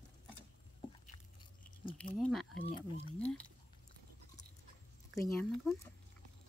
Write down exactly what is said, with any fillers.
Thế nhé, mà ơi miệng mùi nhá. Cứ nhắm nó cũng